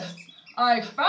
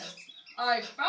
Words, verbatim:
I found